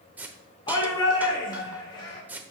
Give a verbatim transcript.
(no speech)